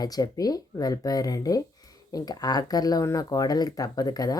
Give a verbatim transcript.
చెప్పి వెళ్ళిపోయారండి. ఇంకా ఆఖరిలో ఉన్న కోడలికి తప్పదు కదా,